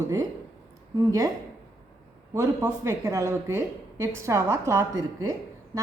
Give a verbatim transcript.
இங்கே ஒரு பஃப் வைக்கிற அளவுக்கு எக்ஸ்ட்ராவாக கிளாத் இருக்குது.